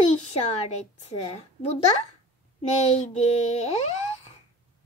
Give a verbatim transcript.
işareti. Bu da neydi?